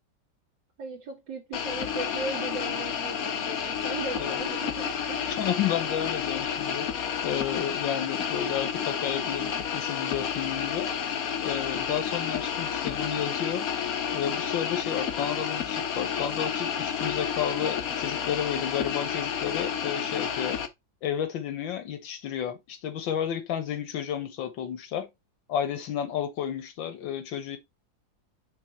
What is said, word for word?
Hayır, çok büyük bir panik yapıyor gibi davranmaya başlıyorum. Sen de yapıyorsun. Tamam, ben devam edeceğim şimdi. Ee, yani böyle artık hakaretleri tutmuşum dört günlüğünde. Ee, daha sonra açtım istediğim yazıyor. Ee, bu sırada şey var, Kanadalı bir çift var. Kanadalı çift üstün zekalı çocuklara, böyle gariban çocukları e, şey yapıyor. Evlat ediniyor, yetiştiriyor. İşte bu sefer de bir tane zengin çocuğa musallat olmuşlar. Ailesinden alıkoymuşlar. Ee, çocuğu